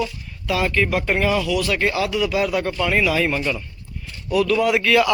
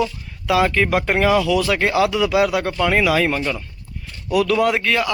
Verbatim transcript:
ਤਾਂ ਕਿ ਬੱਕਰੀਆਂ ਹੋ ਸਕੇ ਅੱਧ ਦੁਪਹਿਰ ਤੱਕ ਪਾਣੀ ਨਾ ਹੀ ਮੰਗਣ। ਉਸ ਤੋਂ ਬਾਅਦ ਕੀ ਆ